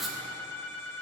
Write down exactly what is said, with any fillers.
(no speech)